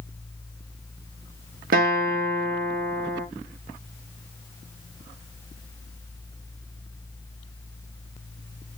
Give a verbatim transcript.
(no speech)